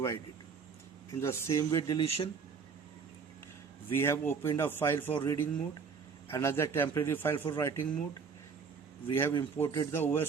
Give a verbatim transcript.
divided. In the same way deletion, we have opened a file for reading mode, another temporary file for writing mode. We have imported the O S